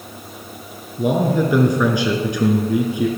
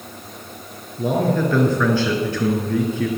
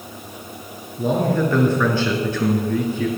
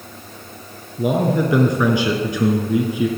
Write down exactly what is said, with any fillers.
Long had been the friendship between V Q